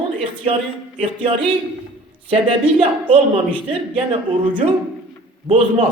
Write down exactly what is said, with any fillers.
İhtiyari, ihtiyari sebebiyle olmamıştır. Gene orucu bozmaz.